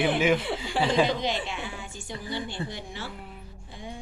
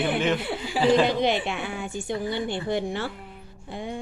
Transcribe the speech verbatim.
ลืมๆเอื้อยๆก็อ่าสิส่งเงินให้เพิ่นเนาะเออ